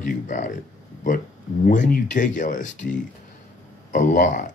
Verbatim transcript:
you about it, but when you take L S D a lot,